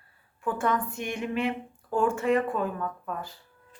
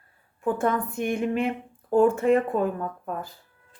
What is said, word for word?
potansiyelimi ortaya koymak var.